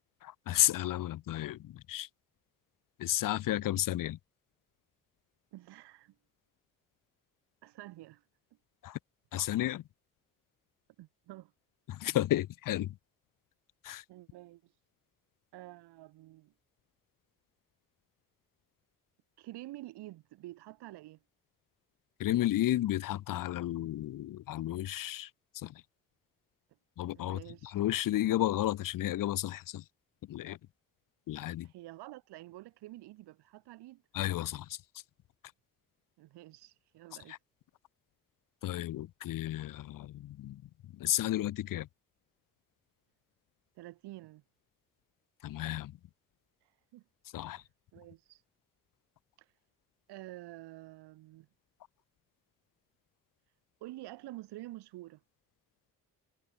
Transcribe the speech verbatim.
أسأل أنا طيب ماشي. الساعة فيها كام ثانية؟ ثانية. ثانية. طيب حلو. ماشي. أم... كريم الإيد بيتحط على إيه؟ كريم الإيد بيتحط على ال... على الوش صح. هو ب- هو بيتحط على ماشي. الوش دي إجابة غلط عشان هي إجابة صح صح ولا إيه؟ ولا عادي؟ هي غلط لأني بقولك كريم الإيد يبقى بيتحط على الإيد. أيوه صح صح صح. ماشي يلا اسم. صح. طيب أوكي آم، الساعة دلوقتي كام؟ تلاتين. تمام صح. ماشي. أم... قولي أكلة مصرية مشهورة.